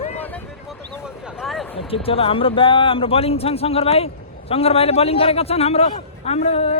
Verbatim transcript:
ठिक छ ल हाम्रो हाम्रो बलिङ छन् शङ्कर भाइ शङ्कर भाइले बलिङ गरेका छन् हाम्रो हाम्रो